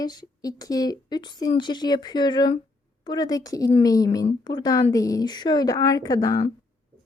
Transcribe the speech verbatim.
bir iki üç zincir yapıyorum. Buradaki ilmeğimin buradan değil şöyle arkadan